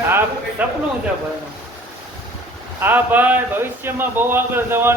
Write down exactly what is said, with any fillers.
આ સપનું છે ભાઈ. આ ભાઈ ભવિષ્યમાં બહુ આગળ જવાનું.